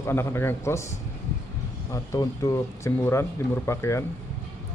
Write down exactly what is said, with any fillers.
anak-anak yang kos atau untuk jemuran, jemur pakaian.